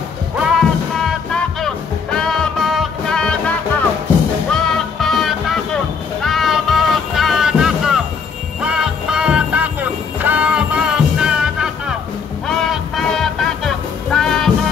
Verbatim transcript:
Huwag matakot na magnanakaw. Huwag matakot na magnanakaw. Huwag matakot na magnanakaw. Huwag matakot na